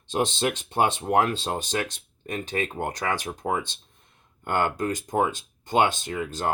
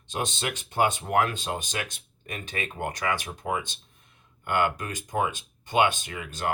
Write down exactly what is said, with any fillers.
So six plus one, so six intake, well, transfer ports, uh, boost ports, plus your exhaust.